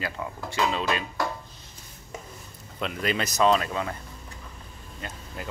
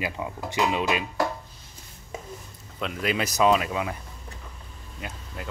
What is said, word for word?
Nhật họ cũng chưa nấu đến phần dây máy so này các bác này nhé. Đây các